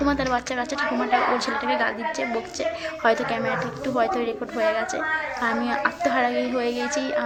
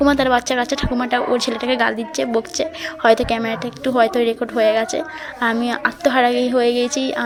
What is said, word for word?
ঠাকুমা তার বাচ্চা কাছে ঠাকুমাটা ওর ছেলেটাকে গাল দিচ্ছে, বকছে। হয়তো ক্যামেরাটা একটু হয়তো রেকর্ড হয়ে গেছে। আমি আত্মহারা হয়ে গেছি।